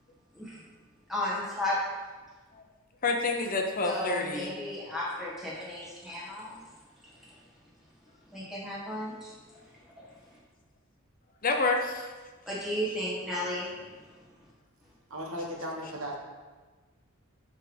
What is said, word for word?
On top. Her thing is at twelve thirty. So maybe after Tiffany's panel, we can have lunch. That works. What do you think, Nelly? I will try to get down there for that.